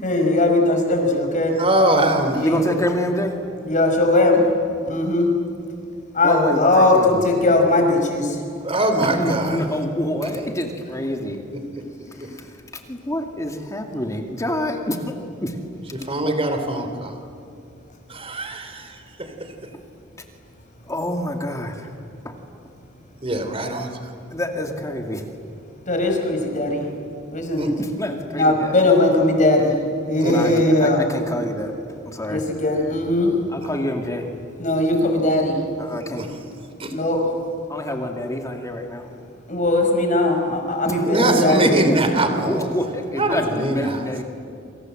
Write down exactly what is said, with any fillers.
Hey, you gotta be done empty, okay? Oh, you gonna take care of me, M J? Yeah, sure am. Mm-hmm. I would love to take care of my bitches. Oh my God. No, boy, that is crazy. What is happening? John? She finally got a phone call. Oh my God. Yeah, right on time. That is crazy. That is crazy, Daddy. This is now better welcome me, Daddy. Yeah. I, I, I can't call you that. I'm sorry. Yes, again. Mm-hmm. I'll call you M J. No, you call me Daddy. Uh, I can't. No. I only have one daddy. He's not here right now. Well, it's me now. I, I, I mean, that's me now. What? How does it matter?